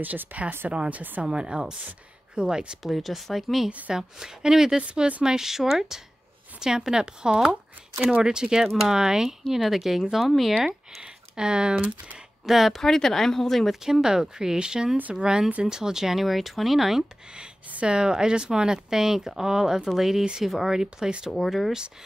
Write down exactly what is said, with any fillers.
just pass it on to someone else who likes blue just like me. So anyway, this was my short Stampin' Up! Haul in order to get my, you know, the Gangzone mirror. Um, the party that I'm holding with Kimbo Creations runs until January twenty-ninth. So I just want to thank all of the ladies who've already placed orders.